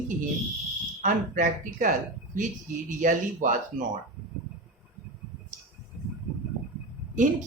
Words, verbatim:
him unpractical, which he really was not. In